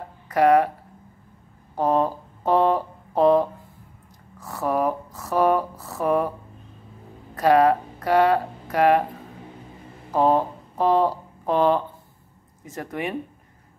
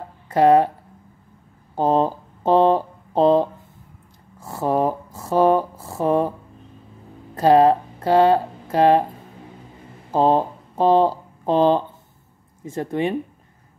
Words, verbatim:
ka qa qa qa kha kha kha ka ka ka qa qa qa. Disatuin